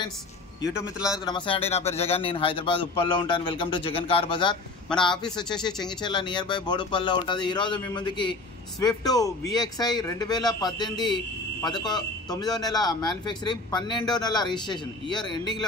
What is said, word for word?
Friends YouTube మిత్రులందరికీ నమస్తే అండి. నా పేరు జగన్, నేను హైదరాబాద్ ఉప్పల్లో ఉంటాను. Welcome to Jagan car Bazar. మన ఆఫీస్ వచ్చేసి చెంగిచెర్ల నియర్ బై బోడుపల్లో ఉంటుంది. ఈరోజు మీ ముందుకి స్విఫ్ట్ విఎక్స్ఐ రెండు వేల పద్దెనిమిది పదకొ తొమ్మిదో నెల మ్యానుఫ్యాక్చరింగ్, పన్నెండో నెల రిజిస్ట్రేషన్, ఇయర్ ఎండింగ్లో